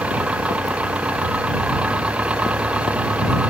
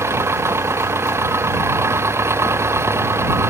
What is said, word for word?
(no speech)